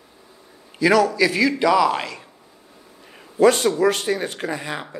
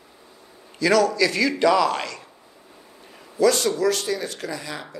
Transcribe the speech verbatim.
You know, if you die, what's the worst thing that's going to happen?